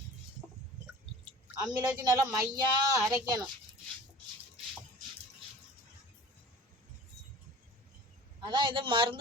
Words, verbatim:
அம்மியில் வச்சு நல்லா மையா அரைக்கணும். அதான் இது மருந்து